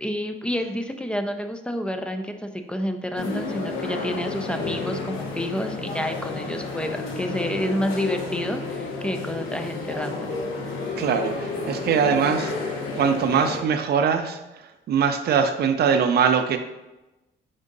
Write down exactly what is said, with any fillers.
Y, y él dice que ya no le gusta jugar rankeds así con gente random, sino que ya tiene a sus amigos como fijos y ya y con ellos juega, que se, es más divertido que con otra gente random. Claro, es que además, cuanto más mejoras, más te das cuenta de lo malo que